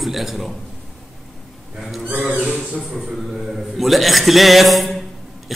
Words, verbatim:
في الاخر اهو. يعني مجرد وجود صفر في ال ولا اختلاف